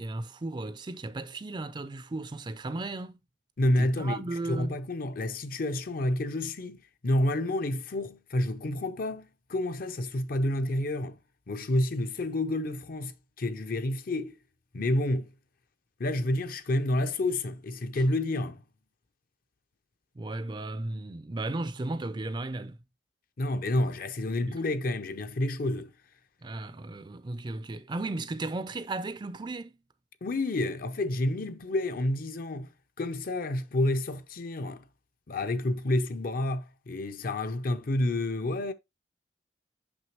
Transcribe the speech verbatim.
Et un four, euh, tu sais qu'il n'y a pas de fil à l'intérieur du four, sinon ça cramerait, hein. Non mais T'es attends, mais tu te rends capable. pas compte dans la situation dans laquelle je suis. Normalement, les fours, enfin je comprends pas. Comment ça, ça s'ouvre pas de l'intérieur? Moi, je suis aussi le seul gogol de France qui a dû vérifier. Mais bon, là, je veux dire, je suis quand même dans la sauce. Et c'est le cas de le dire. Ouais, bah, hum, bah non, justement, t'as oublié la marinade. Non, mais non, j'ai assaisonné le poulet quand même, j'ai bien fait les choses. Ah, euh, ok, ok. Ah oui, mais est-ce que t'es rentré avec le poulet? Oui, en fait, j'ai mis le poulet en me disant, comme ça, je pourrais sortir bah, avec le poulet sous le bras et ça rajoute un peu de... Ouais,